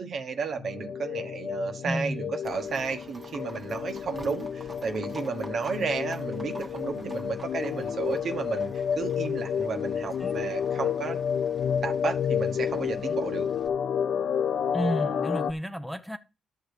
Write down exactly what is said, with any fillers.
Thứ hai đó là bạn đừng có ngại, ờ, sai, đừng có sợ sai khi khi mà mình nói không đúng. Tại vì khi mà mình nói ra á, mình biết mình không đúng thì mình mới có cái để mình sửa, chứ mà mình cứ im lặng và mình học mà không có tập á, thì mình sẽ không bao giờ tiến bộ được. Ừm, những lời khuyên rất là bổ ích ha.